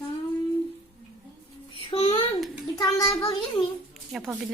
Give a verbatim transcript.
Hmm. Şunu bir tane daha yapabilir miyim? Yapabilirim.